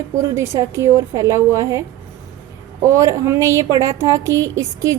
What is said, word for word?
पूर्व दिशा की ओर फैला हुआ है। और हमने ये पढ़ा था कि इसकी